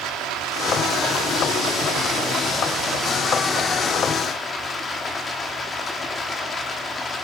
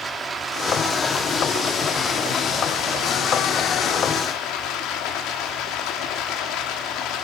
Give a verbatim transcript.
(no speech)